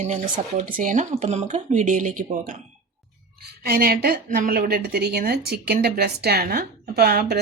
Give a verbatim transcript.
എന്നെ ഒന്ന് സപ്പോർട്ട് ചെയ്യണം. അപ്പോൾ നമുക്ക് വീഡിയോയിലേക്ക് പോകാം. അതിനായിട്ട് നമ്മളിവിടെ എടുത്തിരിക്കുന്നത് ചിക്കൻ്റെ ബ്രസ്റ്റാണ്. അപ്പോൾ ആ ബ്രസ്റ്റ്